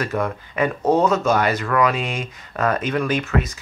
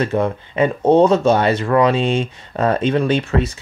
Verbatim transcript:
ago, and all the guys, Ronnie, uh, even Lee Priest